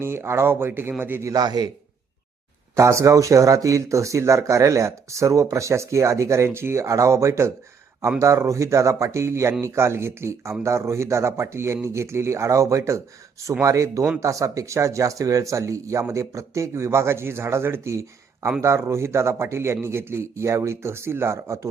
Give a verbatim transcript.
आढावा बैठकीमध्ये दिला आहे। तासगाव शहरातील तहसीलदार कार्यालयात सर्व प्रशासकीय अधिकाऱ्यांची आढावा बैठक आमदार रोहितदादा पाटील यांनी काल घेतली। आमदार रोहितदादा पाटील यांनी घेतलेली आढावा बैठक सुमारे दोन तासापेक्षा जास्त वेळ चालली। यामध्ये प्रत्येक विभागाची झाडाझडती आमदार रोहितदादा पाटील यांनी घेतली। यावेळी तहसीलदार अतुल